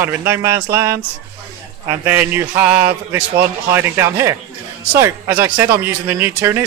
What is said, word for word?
kind of in no man's land. And then you have this one hiding down here. So, as I said, I'm using the new tuning.